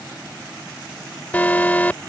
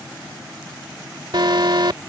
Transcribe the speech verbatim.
(no speech)